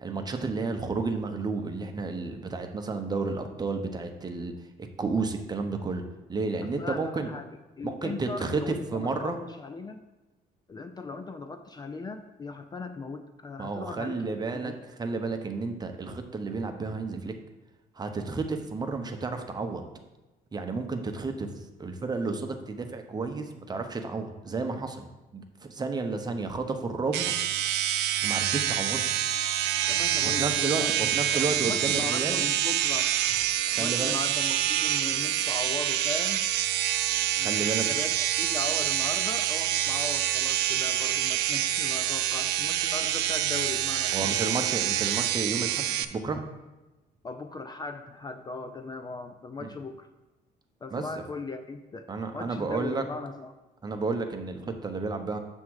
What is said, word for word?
الماتشات اللي هي الخروج المغلوب، اللي احنا ال- بتاعت مثلا دوري الابطال، بتاعت ال- الكؤوس، الكلام ده كله. ليه؟ لان انت فعلا ده ممكن حقيقي، ممكن الانتر لو تتخطف انت في ما مره. ضغطتش عليها، الانتر لو انت ما ضغطتش عليها هي حرفيا هتموتك، ما هو هتضغط عليك خلي انت بالك، وتكسب. خلي بالك ان انت الخطه اللي بيلعب بيها هاينز فليك هتتخطف في مره، مش هتعرف تعوض. يعني ممكن تتخطف الفرقه اللي قصادك تدافع كويس ما تعرفش تعوض، زي ما حصل في ثانيه الا ثانيه خطفوا الرابع وما عرفتش تعوض. يا باشا بقول وفي لك نفس ايه، الوقت ماتش وفي نفس الوقت الماتش قدام النهارده الريال. مش بكره، خلي ماتش بالك، النهارده المفروض ان ان انتوا تعوضوا، فاهم؟ خلي بالك. الريال يجي يعوض النهارده، هو مش معوض خلاص كده برضه، ما تنسش، ما اتوقعش الماتش النهارده ده بتاع الدوري بمعنى هو صح. مش الماتش مش الماتش يوم الاحد بكره؟ اه بكره، حد حد اه تمام، اه الماتش مم. بكره. فصباح بس الفل يعني، انت انا انا ماتش بقول الدوري بمعنى لك صح. انا بقول لك ان الخطه اللي بيلعب بيها